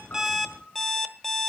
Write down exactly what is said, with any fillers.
(no speech)